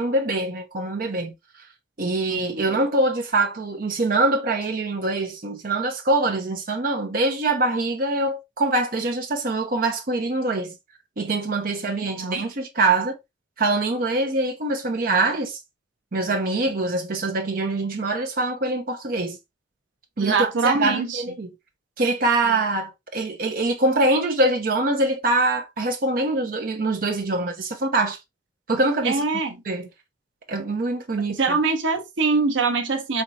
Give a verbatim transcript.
um bebê, né, como um bebê. E eu não estou, de fato, ensinando para ele o inglês, ensinando as cores, ensinando, não. Desde a barriga eu converso, desde a gestação, eu converso com ele em inglês. E tento manter esse ambiente Legal. dentro de casa, falando em inglês, e aí com meus familiares, meus amigos, as pessoas daqui de onde a gente mora, eles falam com ele em português. E eu tô observando que ele, que ele tá... Ele, ele, ele compreende os dois idiomas, ele tá respondendo os do, nos dois idiomas. Isso é fantástico. Porque eu nunca vi isso. É. É muito bonito. Geralmente é assim, geralmente é assim.